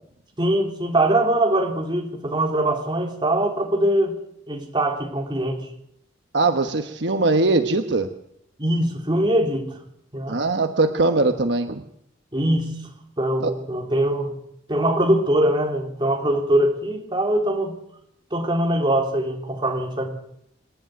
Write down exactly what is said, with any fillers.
Sim, sim, tá gravando agora, inclusive, vou fazer umas gravações e tal, para poder editar aqui para um cliente. Ah, você filma e edita? Isso, filme e edito, né? Ah, tua câmera também. Isso, eu, Tá- eu tenho, tenho uma produtora, né? Tem uma produtora aqui e tal, e estamos tocando o negócio aí, conforme a gente vai.